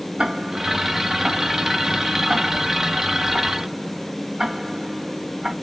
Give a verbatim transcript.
(no speech)